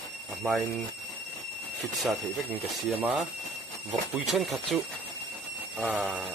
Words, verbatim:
main pizza thì bắt mình cái xia má vọc bùi chân khát chú à